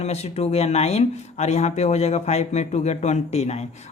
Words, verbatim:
में से टू गया नाइन और यहाँ पे हो जाएगा फाइव में टू गया ट्वेंटी नाइन।